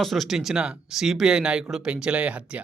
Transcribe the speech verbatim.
సృష్టించిన సిపిఐ నాయకుడు పెంచలయ్య హత్య.